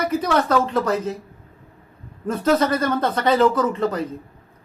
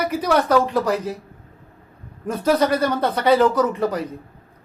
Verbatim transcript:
किती वाजता उठलं पाहिजे? नुसतं सगळेजण म्हणतात सकाळी लवकर उठलं पाहिजे.